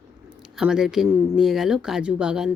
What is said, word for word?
আমাদেরকে নিয়ে গেল কাজু বাগান